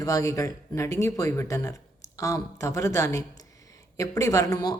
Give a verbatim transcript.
நிர்வாகிகள் நடுங்கி போய்விட்டனர். ஆம், தவறுதானே. எப்படி வரணுமோ